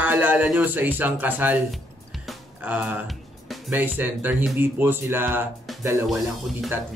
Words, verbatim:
Naalala nyo sa isang kasal, uh, may center, hindi po sila dalawa lang, kundi tatlo.